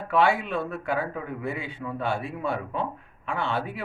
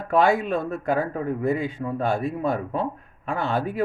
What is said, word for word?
காயிலில் வந்து கரண்ட்டோட வேரியேஷன் வந்து அதிகமாக இருக்கும். ஆனால் அதிக